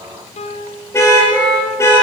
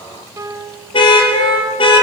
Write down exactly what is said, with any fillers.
(no speech)